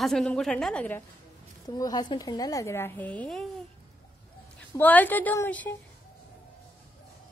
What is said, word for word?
हाथ में तुमको ठंडा लग रहा है? तुमको हाथ में ठंडा लग रहा है? बोल तो दो मुझे।